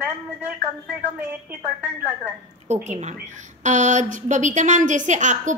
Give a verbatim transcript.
Ma'am मुझे कम से कम अस्सी परसेंट लग रहा है। ओके मैम, बबीता मैम, जैसे आपको